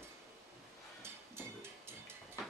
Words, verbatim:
(no speech)